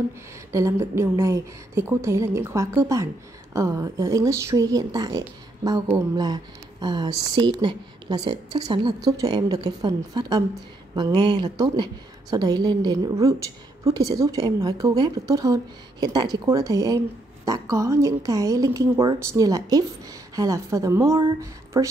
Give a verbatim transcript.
Để làm được điều này thì cô thấy là những khóa cơ bản ở English Tree hiện tại ấy, bao gồm là uh, Seed này, là sẽ chắc chắn là giúp cho em được cái phần phát âm và nghe là tốt này. Sau đấy lên đến Root. Root thì sẽ giúp cho em nói câu ghép được tốt hơn. Hiện tại thì cô đã thấy em đã có những cái linking words như là if hay là furthermore, first